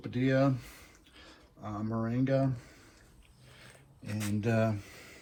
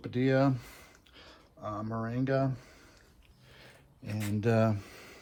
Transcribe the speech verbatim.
Padilla, uh, Moringa, and uh,